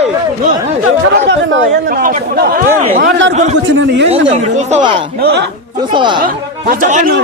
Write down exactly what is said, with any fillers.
మాట్లాడుకోనికి వచ్చి నేను ఏం చూస్తావా చూస్తావా